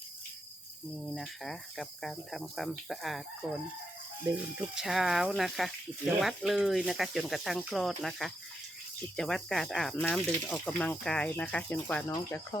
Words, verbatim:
นี่นะคะกับการทำความสะอาดก่อนเดินทุกเช้านะคะกิจวัตรเลยนะคะจนกระทั่งคลอดนะคะกิจวัตรการอาบน้ำเดินออกกำลังกายนะคะจนกว่าน้องจะคลอด